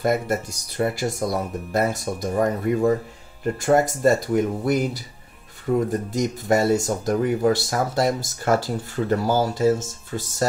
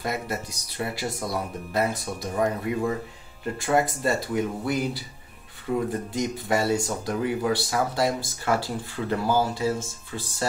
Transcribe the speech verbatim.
track that stretches along the banks of the Rhine River, the tracks that will wind through the deep valleys of the river, sometimes cutting through the mountains, through